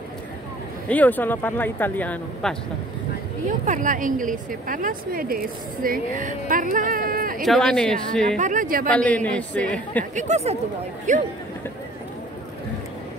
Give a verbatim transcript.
Io solo parlo italiano, basta. Io parlo inglese, parlo svedese, parlo giavanese, parlo giavanese. Che cosa tu vuoi più?